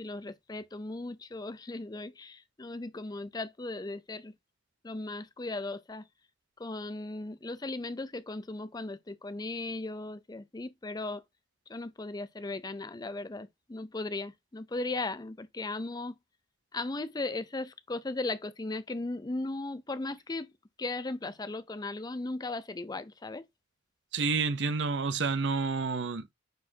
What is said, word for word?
los respeto mucho, les doy, ¿no? Así como trato de, de ser lo más cuidadosa con los alimentos que consumo cuando estoy con ellos y así, pero yo no podría ser vegana, la verdad, no podría, no podría, porque amo, amo ese, esas cosas de la cocina que no, por más que quieras reemplazarlo con algo, nunca va a ser igual, ¿sabes? Sí, entiendo, o sea, no,